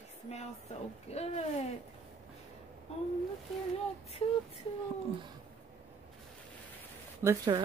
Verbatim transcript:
It smells so good. Oh, look at her tutu. Lift her up.